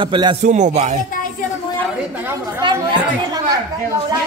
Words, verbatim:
Pelea sumo, va.